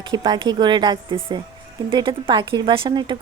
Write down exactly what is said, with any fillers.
পাখি পাখি করে ডাকতেছে, কিন্তু এটা তো পাখির বাসা না, এটা